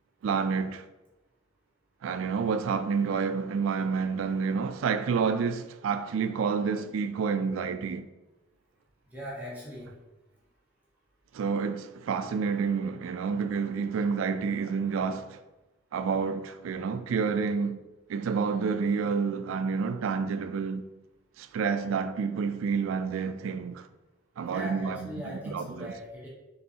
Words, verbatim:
planet and you know what's happening to our environment. And you know psychologists actually call this eco anxiety. Yeah, actually. So it's fascinating, you know, because eco anxiety isn't just about, you know, curing, it's about the real and, you know, tangible stress that people feel when they think about Yeah, actually, I environmental think so that problems. it